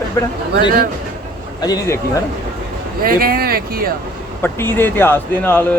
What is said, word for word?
ਅਜੇ ਨਹੀਂ ਦੇਖੀ ਹਨ ਇਹ ਕਹਿੰਦੇ ਵੇਖੀ ਆ। ਪੱਟੀ ਦੇ ਇਤਿਹਾਸ ਦੇ ਨਾਲ